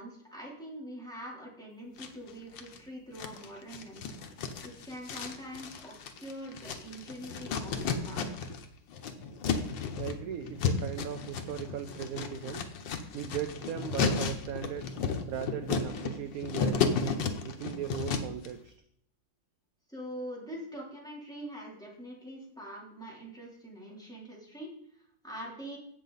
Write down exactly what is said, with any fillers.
I think we have a tendency to view history through a modern lens, which can sometimes obscure the infinity of the past. I agree, it's a kind of historical presentism. We judge them by our standards rather than appreciating their achievements within their own context. So, this documentary has definitely sparked my interest in ancient history. Are they